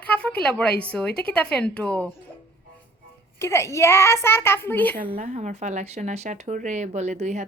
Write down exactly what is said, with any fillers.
কাপড় কিলা বড়াইছো এটা কিতা ফেন্টো কিতা ইয়াস আর কাপড় ইনশাআল্লাহ আমার ফালাক সোনা শাঠুরে বলে দুই হাত